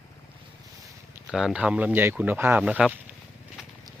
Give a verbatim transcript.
การทำลำไยคุณภาพนะครับ